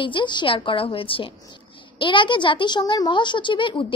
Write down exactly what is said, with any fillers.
পেজে শেয়ার করা হয়েছে। এর আগে জাতিসংঘের মহাসচিবের উদ্দেশ্যে